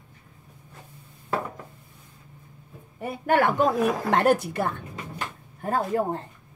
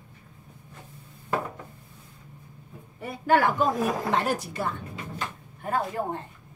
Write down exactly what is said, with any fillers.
哎，那老公你买了几个啊？很好用哎。